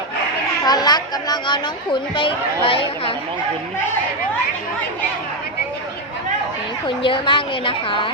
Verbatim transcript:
พอรักกำลังเอาน้องขุนไปไว้ค่ะน้องขุนนี่คนเยอะมากเลยนะคะ